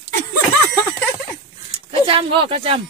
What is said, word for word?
Cá chăm go, cá chăm.